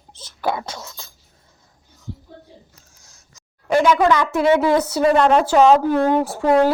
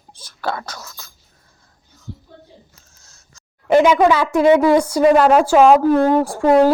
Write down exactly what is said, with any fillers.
এই দেখো রাত্রিরে নিয়ে এসেছিল দাদা চপ, মুগ ফুল,